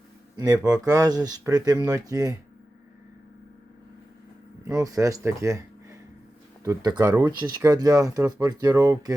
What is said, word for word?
не покажеш при темноті. Ну, все ж таки, тут така ручечка для транспортировки.